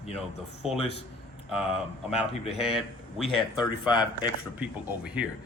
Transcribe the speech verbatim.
you know, the fullest uh, amount of people they had. We had thirty-five extra people over here.